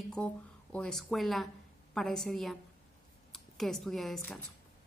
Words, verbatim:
o de escuela para ese día, que es tu día de descanso.